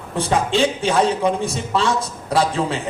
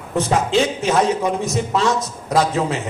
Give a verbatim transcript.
उसका एक तिहाई इकोनॉमी से पांच राज्यों में है।